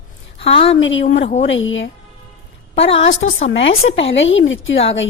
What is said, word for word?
हाँ, मेरी उम्र हो रही है, पर आज तो समय से पहले ही मृत्यु आ गई